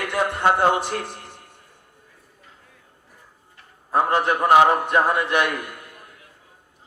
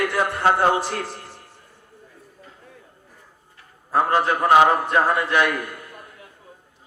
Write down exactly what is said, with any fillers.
এটা থাকা উচিত। আমরা যখন আরব জাহানে যাই